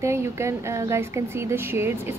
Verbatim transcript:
You can uh, guys can see the shades.